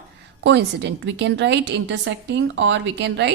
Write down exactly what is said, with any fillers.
coincident. We can write intersecting or we can write